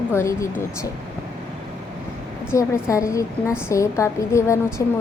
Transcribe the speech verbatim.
ભરી દીધું છે. પછી આપણે સારી રીતના શેપ આપી દેવાનો છે